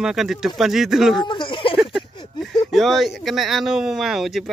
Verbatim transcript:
Makan di depan situ loh. Yo kena anu mau ciprat.